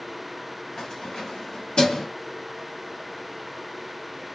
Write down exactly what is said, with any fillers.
(no speech)